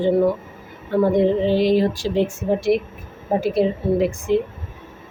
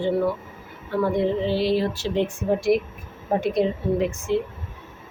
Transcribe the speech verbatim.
জন্য আমাদের এই হচ্ছে বেক্সি বাটিক বাটিকের বেক্সি